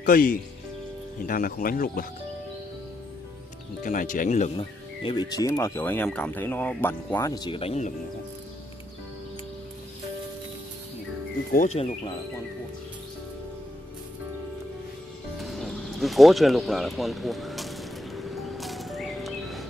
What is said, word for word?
Cây hình ra là không đánh lục được. Cái này chỉ đánh lửng thôi. Nếu vị trí mà kiểu anh em cảm thấy nó bẩn quá thì chỉ đánh lửng thôi. Cứ cố chơi lục là con thua. Cứ cố chơi lục là con thua.